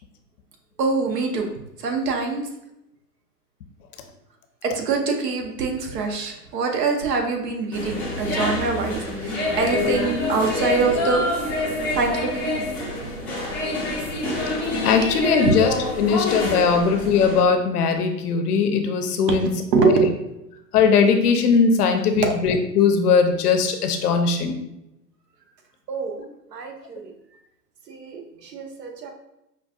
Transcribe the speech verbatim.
Oh, me too. Sometimes it's good to keep things fresh. What else have you been reading, uh, genre-wise? Anything outside of the science fiction? Actually, I just finished a biography about Marie Curie. It was so inspiring. Her dedication and scientific breakthroughs were just astonishing. Oh, Marie Curie. See, she is such a